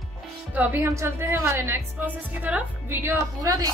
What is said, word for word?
तो अभी हम चलते हैं हमारे नेक्स्ट प्रोसेस की तरफ। वीडियो आप पूरा देख